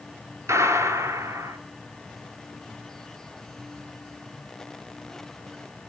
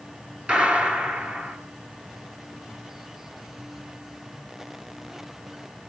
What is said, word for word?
(no speech)